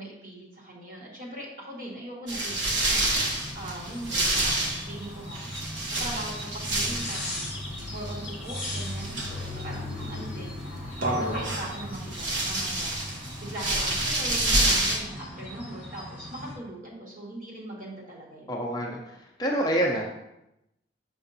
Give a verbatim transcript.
Naipilit sa kanya yun at siyempre ako din ayoko na din na, ah, alam mo yun na feeling ko na sa trabaho kapag minsan more on upo ganyan. Parang ano din, na-hurt sa akin ng mga iba na bigla akong gising ganyan after ng work tapos makatulugan ko. So, hindi rin maganda talaga yun. Oo nga 'no. Pero ayan, ah